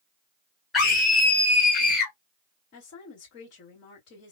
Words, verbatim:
As Simon Screecher remarked to his